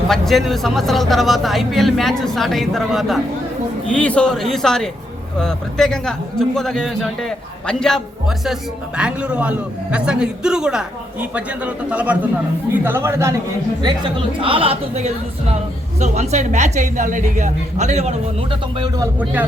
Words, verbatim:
పద్దెనిమిది సంవత్సరాల తర్వాత ఐపీఎల్ మ్యాచ్ స్టార్ట్ అయిన తర్వాత ఈ సో ఈసారి ప్రత్యేకంగా చెప్పుకోదగ్గ అంటే పంజాబ్ వర్సెస్ బెంగళూరు వాళ్ళు ఖచ్చితంగా ఇద్దరు కూడా ఈ పద్దెనిమిది తర్వాత తలపడుతున్నారు. ఈ తలపడడానికి ప్రేక్షకులు చాలా ఆతృతగా చూస్తున్నారు. సో వన్ సైడ్ మ్యాచ్ అయింది ఆల్రెడీగా ఆల్రెడీ వాడు నూట తొంభై ఒకటి వాళ్ళు కొట్టారు.